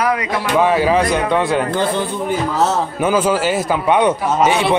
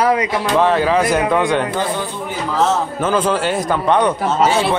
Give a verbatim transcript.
Va, gracias entonces. No son sublimadas. No, no son, es estampado.